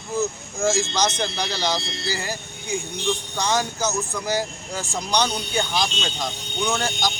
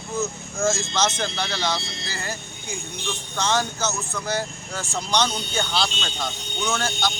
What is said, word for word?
इस बात से अंदाज़ा लगा सकते हैं कि हिंदुस्तान का उस समय सम्मान उनके हाथ में था। उन्होंने